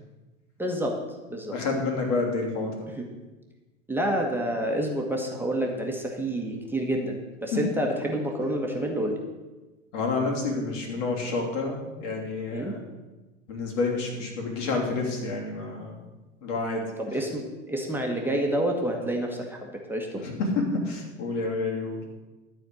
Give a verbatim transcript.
بالضبط، بالضبط. أخَد منّك بقى قد إيه الحوار ده؟ لا ده اصبر بس هاقول لك ده لسه في كتير جدًا، بس أنت بتحب المكرونة البشاميل قُل لي؟ هو أنا عن نفسي مش من عشاقها، يعني إمم. بالنسبة لي مش مش ما بتجيش على في نِفسي يعني ما اللي هو عادي. طب اسم اسمع اللي جاي دوّة وهتلاقي نفسك حبيتها قشطة؟ قُل يا غالي قُل.